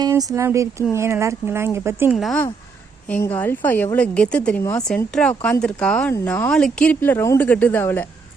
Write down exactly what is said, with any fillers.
எல்லாம் எப்படி இருக்கீங்க? நல்லா இருக்கீங்களா? இங்கே பார்த்தீங்களா எங்கள் அல்ஃபா எவ்வளோ கெத்து தெரியுமா? சென்டராக உட்காந்துருக்கா, நாலு கீர்ப்பில் ரவுண்டு கட்டுது அவளை.